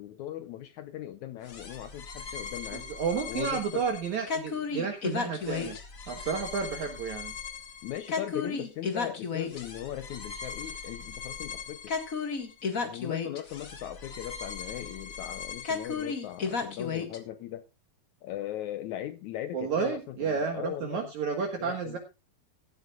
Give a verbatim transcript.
وطاهر ومفيش حد تاني قدام معاهم، وامام عاشور مفيش حد تاني قدام معاهم. هو ممكن يلعب بطاهر جناح Kakuri جناح في الناحية التانية. evacuate. أنا بصراحة طاهر بحبه يعني. ماشي طاهر جميل، بس انت evacuate. بسبب ان هو راكب بن شرقي انت خلاص انت افريقيا. Kakuri evacuate. رحت الماتش بتاع افريقيا ده بتاع النهائي بتاع Kakuri evacuate. اللي فيه ده اللعيب اللعيبه والله يا رحت الماتش والاجواء كانت عامله ازاي؟